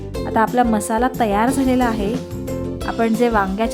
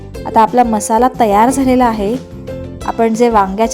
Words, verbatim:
आता आपला मसाला तयार झालेला आहे. आपण जे वांग्याचे